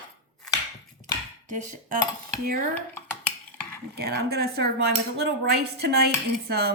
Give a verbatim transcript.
dish up here. Again, I'm gonna serve mine with a little rice tonight and some